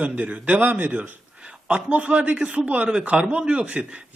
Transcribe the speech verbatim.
gönderiyor. Devam ediyoruz. Atmosferdeki su buharı ve karbondioksit